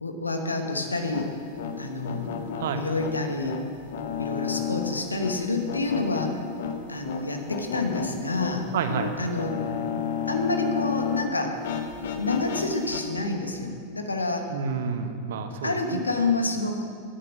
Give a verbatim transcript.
W- welcome to study.はい。あの、いろいろなあの、いろいろスポーツしたりするっていうのは、あの、やってきたんですが、はいはい。あの、あんまりこう、なんか、長続きしないんですよ。だから、うーん、まあ、そうある時ですね。間はその